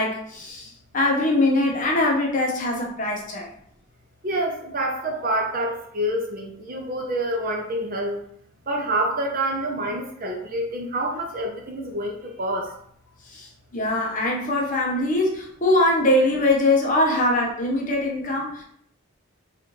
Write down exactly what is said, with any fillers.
Like every minute and every test has a price tag. Yes, that's the part that scares me. You go there wanting help, but half the time your mind is calculating how much everything is going to cost. Yeah, and for families who earn daily wages or have a limited income,